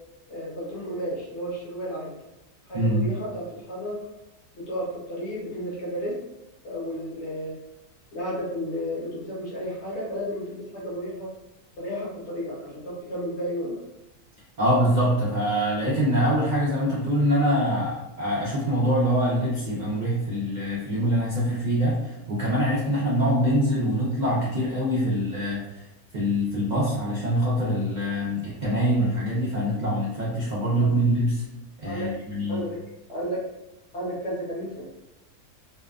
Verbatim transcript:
بنطلون قماش اللي هو الشروال عادي، حاجه مريحه تعرف تتحرك وتقف في الطريق بدون ما تركب رزق، والقعده في الاتوبيسات مش اي حاجه، فلازم تلبس حاجه مريحه تريحك في الطريق عشان تعرف تكمل باقي يومك. اه بالظبط، فلقيت ان اول حاجه زي ما انت بتقول ان انا اشوف موضوع اللي هو اللبس يبقى مريح في, ال- في اليوم اللي انا هسافر فيه ده. وكمان عرفت ان احنا بنقعد ننزل ونطلع كتير قوي في ال في ال في الباص علشان خاطر ال- الكمائن والحاجات دي، فنطلع ونتفتش، فبرضه يكون اللبس آه، عندك يعني. عندك عندك عندك كذا كنيسه